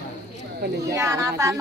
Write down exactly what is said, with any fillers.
Harapan